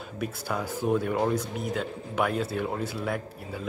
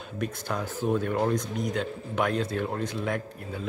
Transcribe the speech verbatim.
big stars, so they will always be that bias. They will always lack in the